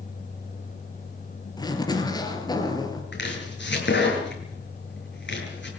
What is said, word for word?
(no speech)